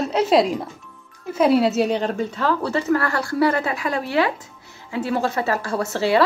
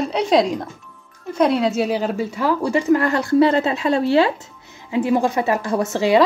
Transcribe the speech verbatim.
الفرينه الفرينه ديالي غربلتها ودرت معاها الخماره تاع الحلويات. عندي مغرفه تاع القهوه صغيره